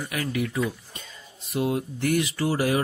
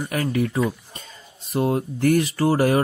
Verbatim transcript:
and D two. So these two diodes